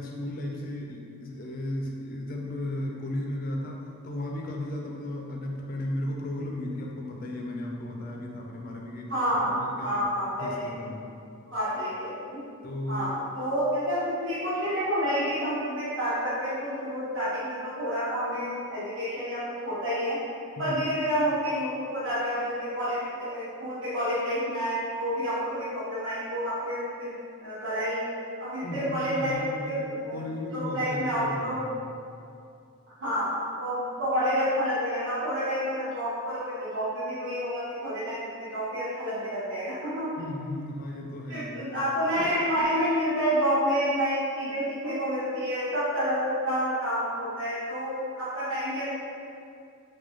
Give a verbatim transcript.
School life से जब college में गया था तो वहाँ भी काफ़ी ज़्यादा मतलब अडेप्ट करने में मेरे को प्रॉब्लम हुई थी। आपको पता ही है, मैंने आपको बताया भी था अपने बारे में कि हाँ, मैं क्या हाँ, हाँ, फेस मैं कर रहा हूँ। बात सही बोली। तो हाँ, तो जैसे उसकी कुछ भी देखो नई चीज़ हम कुछ भी स्टार्ट करते हैं तो शुरू स्टार्टिंग में तो थोड़ा-सा हमें हेजिटेशन या कुछ होता ही है। पर हुँ, धीरे-धीरे हम उसके यूज़्ड टू हो जाते हैं। अब जैसे कॉलेज अ, स्कूल से कॉलेज लाइफ में आए तो भी आपको थोड़ी प्रॉब्लम आई, वो आपसे फिर अ, कराई। अब हाँ, इससे कॉलेज लाइफ कॉलेज से वो कॉलेज में तो जॉब बहुत लाइफ में अच्छा आओगे लगा। तो हाँ, तो तो कॉलेज अच्छा लगने लगा, थोड़े टाइम में जॉब करोगे तो जॉब में भी वही होगा कि थोड़े टाइम में जॉब भी अच्छा लगने लग जाएगा। हुँ, हुँ, हाँ, ये तो है ही है। फिर आपको नया एनवायरनमेंट मिलता है जॉब में, नई चीज़ें सीखने को मिलती है, सब तरह का काम होता है, तो आपका टाइम भी